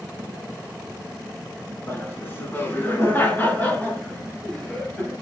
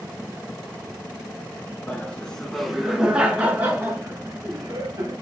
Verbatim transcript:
(no speech)